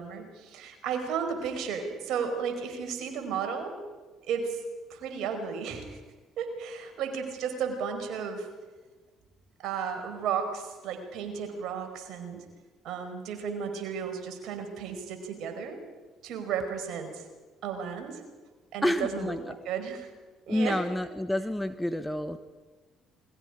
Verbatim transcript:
I found the picture. So like if you see the model, it's pretty ugly. Like it's just a bunch of uh, rocks, like painted rocks and um, different materials just kind of pasted together to represent a land, and it doesn't Oh my look God. that good. Yeah. No, no, it doesn't look good at all.